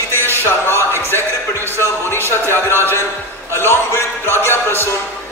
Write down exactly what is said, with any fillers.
Hitesh Sharma, executive producer Monisha Tyagarajan, along with Pragya Prasun,